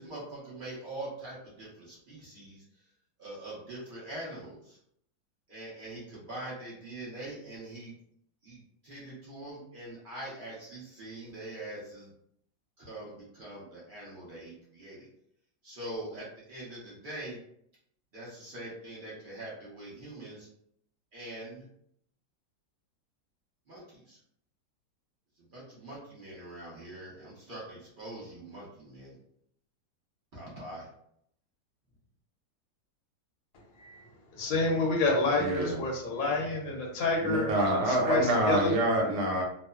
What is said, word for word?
This motherfucker made all type of different species uh, of different animals. And, and he combined their D N A and he, he tended to them, and I actually seen their asses come become the animal that he created. So at the end of the day, that's the same thing that can happen with humans and monkeys. There's a bunch of monkey men around here, and I'm starting to expose you monkey men. Bye-bye. Same way we got lions, what's a lion and a tiger. Nah, uh, nah, y'all, nah.